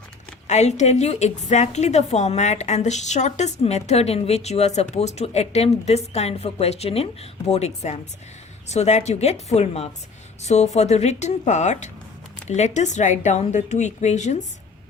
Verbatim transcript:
I'll tell you exactly the format and the shortest method in which you are supposed to attempt this kind of a question in board exams so that you get full marks. So for the written part, let us write down the two equations.